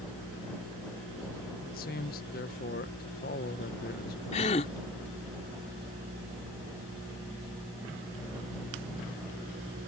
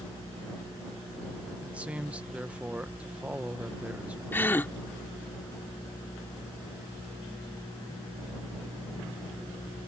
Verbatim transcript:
It seems, therefore, to follow that there is one.